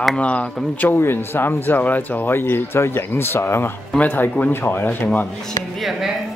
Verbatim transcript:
啱啦，咁租完衫之後咧就可以走去影相啊。有咩睇棺材咧？請問前啲人咧